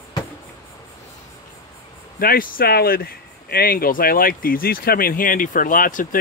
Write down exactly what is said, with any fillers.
Nice solid angles. I like these. These come in handy for lots of things.